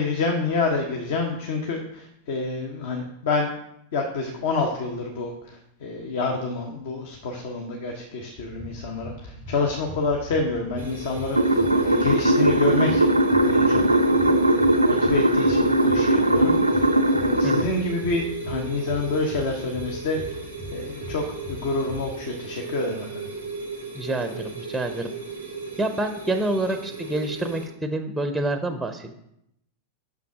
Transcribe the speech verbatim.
gireceğim. Niye araya gireceğim? Çünkü e, hani ben yaklaşık on altı yıldır bu e, yardımı bu spor salonunda gerçekleştiriyorum insanlara. Çalışmak olarak sevmiyorum. Ben insanların geliştiğini görmek beni çok motive ettiği için bu işi yapıyorum. Sizin gibi bir hani insanın böyle şeyler söylemesi de e, çok gururumu okşuyor. Teşekkür ederim efendim. Rica ederim, rica ederim. Ya ben genel olarak işte geliştirmek istediğim bölgelerden bahsedeyim.